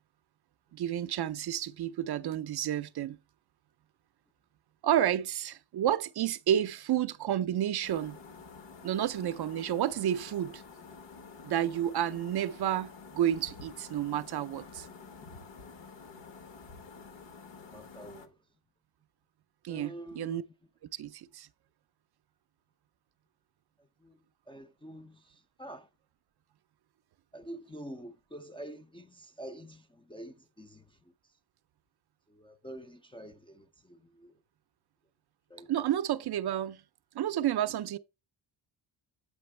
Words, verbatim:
giving chances to people that don't deserve them. All right. What is a food combination? No, not even a combination. What is a food that you are never going to eat no matter what? Matter what? Yeah, you're Um, never going to eat it. I don't. I don't. Ah, I don't know because I eat. I eat food. I eat basic food. So I've not really tried anything. You know, tried No, I'm not anything. talking about I'm not talking about something.